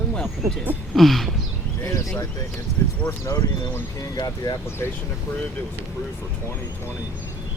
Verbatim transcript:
Welcome to. Yes, I think it's, it's worth noting that when Ken got the application approved, it was approved for twenty twenty